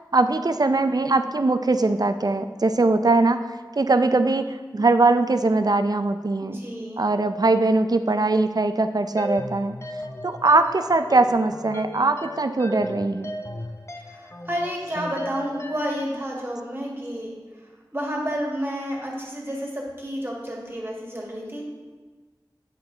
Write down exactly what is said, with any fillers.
अभी के समय में आपकी मुख्य चिंता क्या है? जैसे होता है ना कि कभी-कभी घर वालों की ज़िम्मेदारियाँ होती हैं और भाई-बहनों की पढ़ाई-लिखाई का खर्चा रहता है। तो आपके साथ क्या समस्या है? आप इतना क्यों डर रही हैं? अरे क्या बताऊँ, हुआ ये था जॉब में कि वहाँ पर मैं अच्छे से जैसे सबकी जॉब चलती है वैसे चल रही थी।